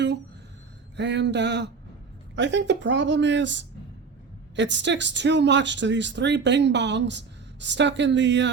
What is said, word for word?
And, uh, I think the problem is it sticks too much to these three bing bongs stuck in the, uh,